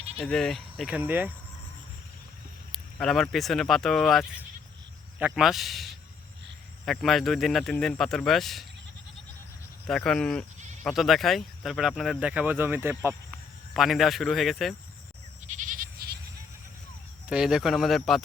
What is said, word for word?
এই যে এখান দিয়ে, আর আমার পেছনে পাতো আজ এক মাস এক মাস দুই দিন না তিন দিন পাতর বয়স। তো এখন পাতো দেখাই, তারপরে আপনাদের দেখাবো জমিতে পানি দেওয়া শুরু হয়ে গেছে। তো এই দেখুন আমাদের পাতো